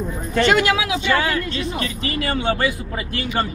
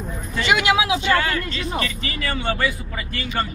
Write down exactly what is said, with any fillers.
Čia, čia ne mano prekė, nežinau. Išskirtiniam, labai supratingam